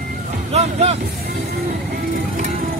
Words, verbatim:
Come, come.